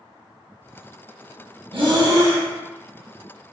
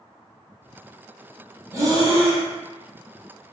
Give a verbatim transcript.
(no speech)